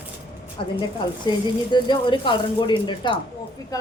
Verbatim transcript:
അതിൻ്റെ colour change ചെയ്തതിൽ ഒരു കളറും കൂടി ഉണ്ട് കേട്ടോ. Coffee colour